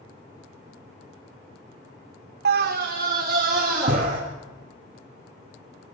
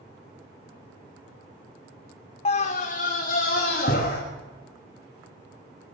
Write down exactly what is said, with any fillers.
(no speech)